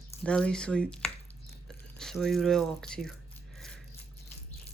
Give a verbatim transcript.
дали свою, свою реакцію.